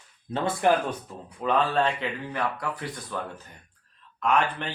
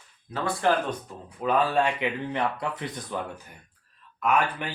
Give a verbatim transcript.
नमस्कार दोस्तों, उड़ान ला एकेडमी में आपका फिर से स्वागत है। आज मैं